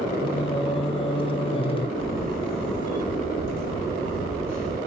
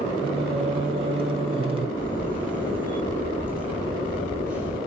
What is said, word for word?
(no speech)